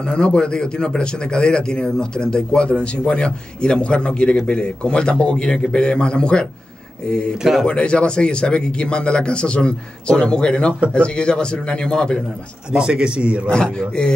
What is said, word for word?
No, no, porque te digo, tiene una operación de cadera, tiene unos treinta y cuatro, treinta y cinco años, y la mujer no quiere que pelee. Como él tampoco quiere que pelee más la mujer. Eh, claro. Pero bueno, ella va a seguir, sabe que quien manda la casa son, son las mujeres, ¿no? Así que ella va a ser un año más, pero nada más. Dice Vamos. que sí, Rodrigo. Ah, eh,